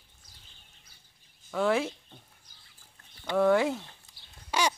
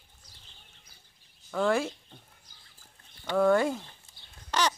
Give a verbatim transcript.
ơi ơi